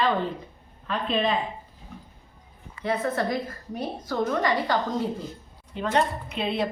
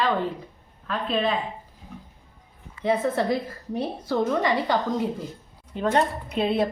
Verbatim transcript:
काय होईल, हा केळा आहे, हे असं सगळी मी सोलून आणि कापून घेते. हे बघा केळी